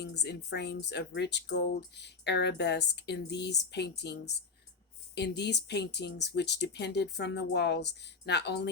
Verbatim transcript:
in frames of rich gold arabesque in these paintings, in these paintings which depended from the walls, not only